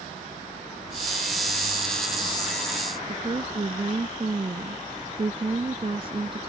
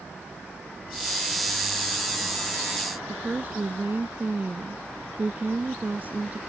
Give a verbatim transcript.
The first is rain singing, whose name goes into